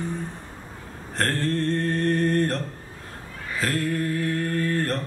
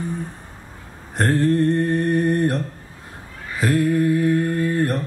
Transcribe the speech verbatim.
Hey ya, hey ya.